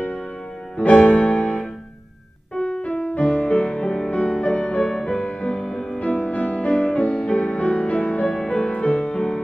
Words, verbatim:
(no speech)